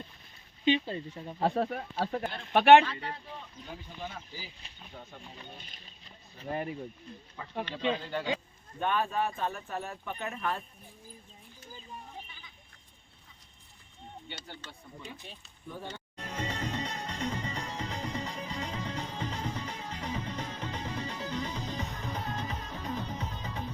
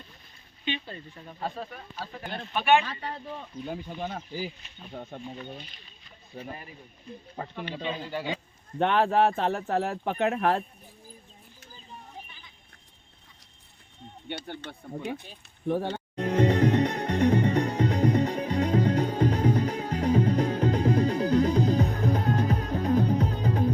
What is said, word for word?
असं असं असं पकड तुला मी सगळं ना ए असं असं नको व्हेरी गुड पटकन जा जा चालत चालत पकड हात घे चल बस ओके फ्लो झाला